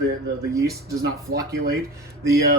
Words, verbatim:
The, the, the yeast does not flocculate. The uh,